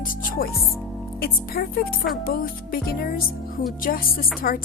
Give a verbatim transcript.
choice. It's perfect for both beginners who just start